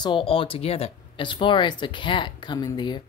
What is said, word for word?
all together. As far as the cat coming there,